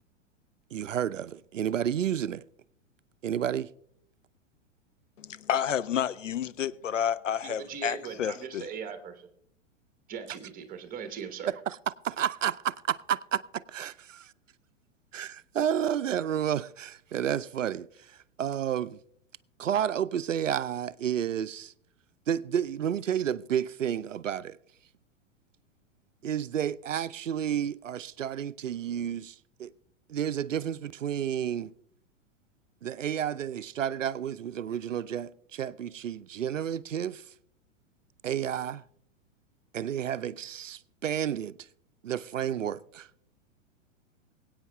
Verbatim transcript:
You heard of it. Anybody using it? Anybody? I have not used it, but I, I have G A, accessed I'm just it. an A I person. ChatGPT person. Go ahead, G M, sir. I love that, Ramon. Yeah, that's funny. Um, Claude Opus A I is, the, the, let me tell you the big thing about it, is they actually are starting to use, it, there's a difference between the A I that they started out with, with original Chat ChatGPT generative A I, and they have expanded the framework